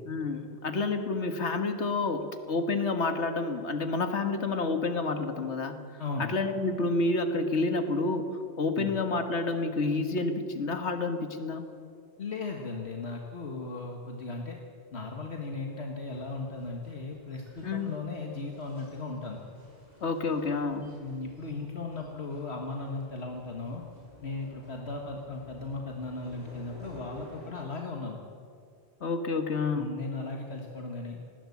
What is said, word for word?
హ్మ్. అట్లనే ఇప్పుడు మీ ఫ్యామిలీతో ఓపెన్‌గా మాట్లాడడం అంటే మన ఫ్యామిలీతో మనం ఓపెన్‌గా మాట్లాడతాం గదా! అవును. అట్లనే ఇప్పుడు మీరు అక్కడికెళ్ళినప్పుడు హ్మ్. ఓపెన్‌గా మాట్లాడడం మీకు ఈజీ అనిపిచ్చిందా? హార్డ్ అనిపిచ్చిందా? లేదండి. నాకు కొద్దిగా అంటే నార్మల్‌గా నేనేంటంటే ఎలా ఉంటానంటే హ్మ్. ప్రస్తుతంలోనే జీవితం అన్నట్టుగా ఉంటాను. ఓకే. ఓకే. ఆ! హ్మ్. ఇప్పుడు ఇంట్లో ఉన్నప్పుడు అమ్మానాన్నలతో ఎలా ఉంటానో, నేనిప్పుడు పెద్ద పెద్ ఆహ్, పెద్దమ్మ, పెద్దనాన్నోళ్ళ ఇంటికెళ్ళినప్పుడు వాళ్ళతో కూడా అలాగే ఉన్నాను. ఓకే. ఓకే. ఆ! హ్మ్. నేను అలాగే కలిసిపోవడం గాని